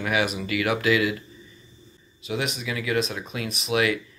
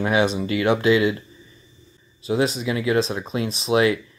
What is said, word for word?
It has indeed updated. So this is going to get us at a clean slate.